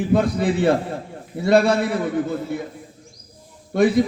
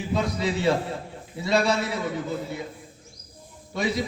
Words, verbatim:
फर्श दे दिया, इंदिरा गांधी ने वो भी गोद लिया। तो इसी